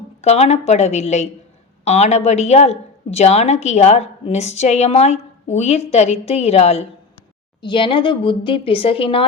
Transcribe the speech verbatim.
காணப்படவில்லை. ஆனபடியால் ஜானகியார் நிச்சயமாய் உயிர் தரித்து இராள். எனது புத்தி பிசகினால்